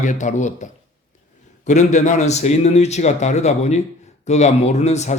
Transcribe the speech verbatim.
다루었다. 그런데 나는 서 있는 위치가 다르다 보니 그가 모르는 사실